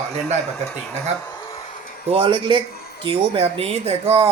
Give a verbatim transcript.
เล่นได้ปกตินะครับตัวเล็กๆจิ๋วแบบนี้แต่ก็